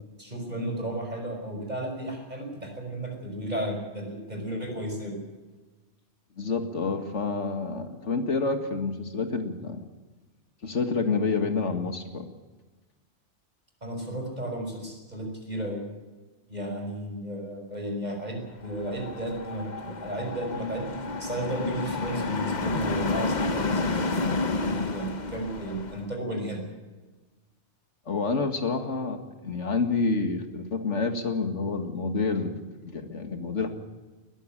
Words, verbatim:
تشوف منه دراما حلوه او بتاع، لا دي احيانا بتحتاج منك تدوير على تد- تدوير كويس قوي. بالظبط اه. ف طب انت ايه رايك في المسلسلات ال- المسلسلات الاجنبيه بعيدا عن مصر بقى؟ انا اتفرجت على مسلسلات كتيره قوي، يعني آه، يعني عد عد قد ما ت- عد قد ما تعد. بس عايز بقى جيم اوف ثرونز بالنسبه لي اعظم مسلسل يعني كان انتجه بني ادم. هو انا بصراحه يعني عندي اختلافات معاه بسبب اللي هو المواضيع ال- يعني المواضيع